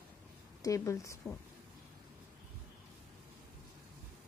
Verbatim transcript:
tablespoon.